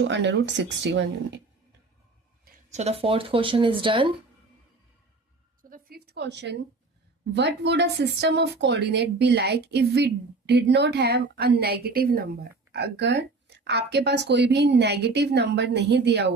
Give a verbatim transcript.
under root sixty-one unit. So the fourth question is done. So the fifth question, what would a system of coordinate be like if we did not have a negative number? अगर आपके पास कोई भी negative number नहीं दिया